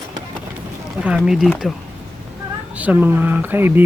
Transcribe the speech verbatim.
Marami dito sa mga kaibigan.